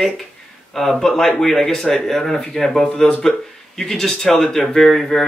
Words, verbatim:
uh, but lightweight. I guess I, I don't know if you can have both of those, but you can just tell that they're very, very